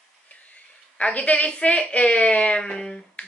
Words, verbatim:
Aquí te dice... Eh,